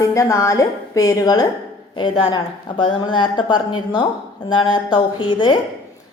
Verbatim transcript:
ഇതിൻ്റെ നാല് പേരുകൾ എഴുതാനാണ്. അപ്പോൾ അത് നമ്മൾ നേരത്തെ പറഞ്ഞിരുന്നു. എന്താണ്? തൗഹീദ്,